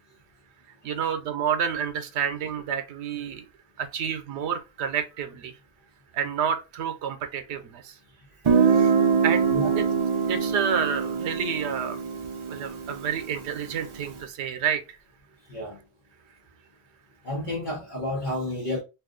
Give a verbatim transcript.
You know, the modern understanding that we achieve more collectively and not through competitiveness. And it's it's a really uh, well, a, a very intelligent thing to say, right? Yeah. And think about how media